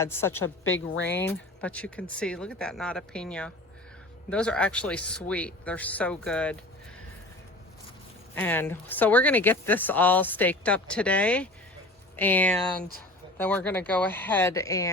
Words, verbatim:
Had such a big rain, but you can see, look at that nata pina. Those are actually sweet. They're so good. And so we're going to get this all staked up today, and then we're going to go ahead and